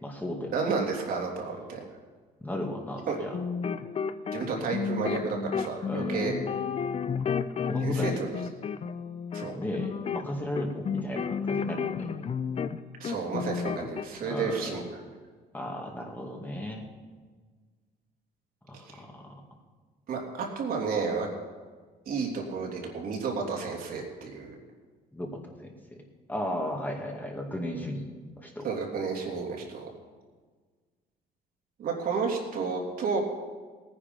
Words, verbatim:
まあそうだよ。何なんですかあなたはみたいな。なるわな、そりゃ。自分とはタイプ真逆だからさ、余計先生とそうね、任せられるのみたいな感じになるよね。そう、まさにそんな感じです。それで不思議な。ああ、なるほどね。あまあ、あとはね、いいところで言うとこ、溝端先生っていう。溝端先生。ああ、はいはいはい。学年主任の人。そう、学年主任の人。まあ、この人と、